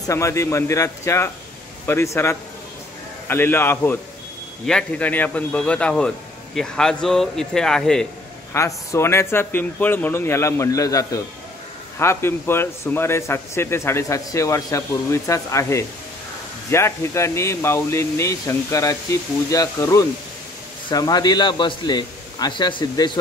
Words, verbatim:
समाधी मंदिराच्या परिसरात आलेलो आहोत। या ठिकाणी आपण बघत आहोत की हा जो इथे आहे हा सोन्याचा पिंपळ म्हणून याला म्हणलं जातं। हा पिंपळ सुमारे सातशे ते साडेसातशे वर्षापूर्वीचाच आहे। ज्या ठिकाणी माऊलींनी शंकराची पूजा करून समाधीला बसले अशा सिद्धेश्वर